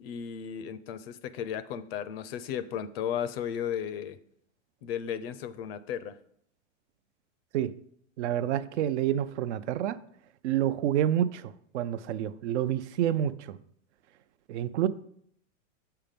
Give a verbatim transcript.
Y entonces te quería contar, no sé si de pronto has oído de, de Legends of Runeterra. Sí, la verdad es que Legend of Runeterra lo jugué mucho cuando salió, lo vicié mucho. E incluso